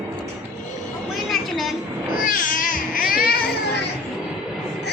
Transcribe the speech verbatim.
Không biết là cho nên